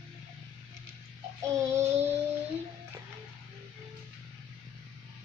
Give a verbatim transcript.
eight